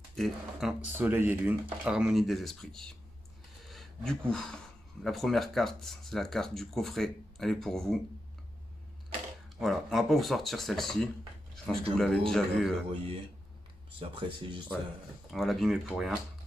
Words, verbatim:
et un soleil et lune, harmonie des esprits. Du coup, la première carte, c'est la carte du coffret, elle est pour vous. Voilà, on va pas vous sortir celle-ci, je pense que vous l'avez déjà vu. Euh... Après, c'est juste... Ouais. Euh... On va l'abîmer pour rien.